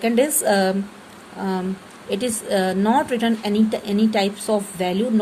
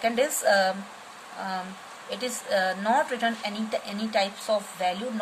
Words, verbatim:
Second is um, um, it is uh, not written any any types of value.